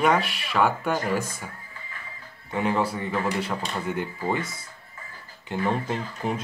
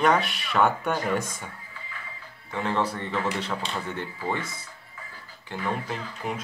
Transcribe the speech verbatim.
a chata é essa? Tem um negócio aqui que eu vou deixar pra fazer depois, que não tem condição.